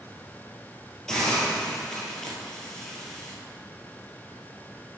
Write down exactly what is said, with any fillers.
(no speech)